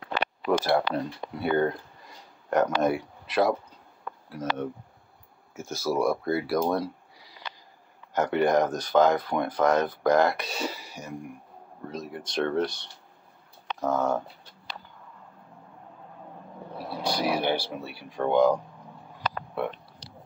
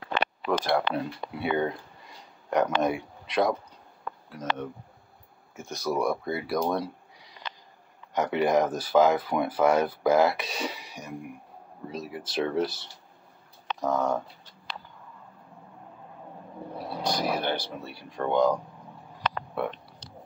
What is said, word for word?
what's happening. I'm here at my shop. I'm gonna get this little upgrade going. Happy to have this five point five back in really good service. Uh, you can see that it's been leaking for a while, but